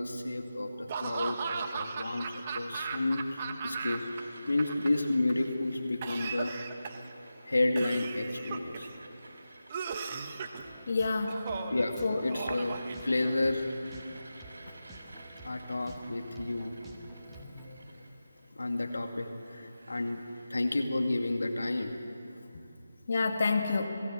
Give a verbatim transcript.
safe doctor. Farms have food escapes means these miracles become the headline experience. Yeah, Yeah, so it's a pleasure I talk with you on the topic and thank you for giving the time. yeah, thank you.